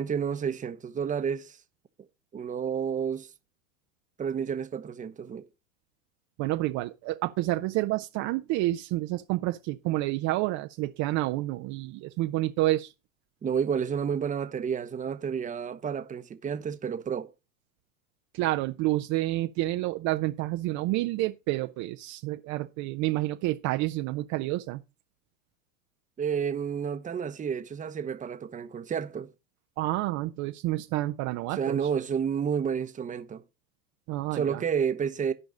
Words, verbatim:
unos seiscientos dólares, unos tres millones cuatrocientos mil. Bueno, pero igual, a pesar de ser bastantes, son de esas compras que, como le dije ahora, se le quedan a uno y es muy bonito eso. No, igual es una muy buena batería, es una batería para principiantes, pero pro. Claro, el plus de, tiene lo- las ventajas de una humilde, pero pues arte, me imagino que detalles de una muy calidosa. Eh, no tan así, de hecho, esa sirve para tocar en conciertos. Ah, entonces no están para O sea, no, novatos. es un muy buen instrumento. Ah, Solo ya. que pues, se